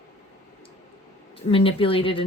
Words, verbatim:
manipulated